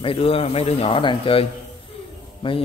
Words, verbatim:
mấy đứa mấy đứa nhỏ đang chơi.